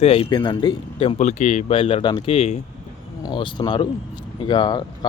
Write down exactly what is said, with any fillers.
అయితే అయిపోయిందండి. టెంపుల్కి బయలుదేరడానికి వస్తున్నారు. ఇక